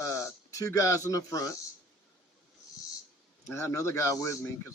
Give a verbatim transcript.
uh, two guys in the front. I had another guy with me because